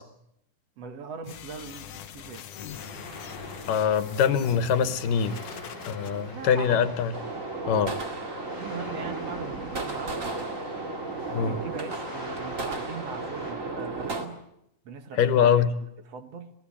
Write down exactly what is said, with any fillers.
امال اقرب استدعاء للفيفا ايه؟ آه ده من خمس سنين. آه تاني نقلت عليه. اه يعني مم. في جايز بنسرق حلو قوي. اتفضل.